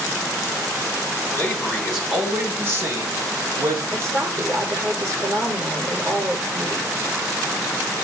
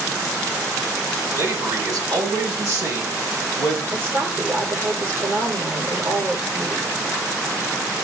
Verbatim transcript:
Slavery is always the same. When it's not the. The hope is phenomenal in all its beauty.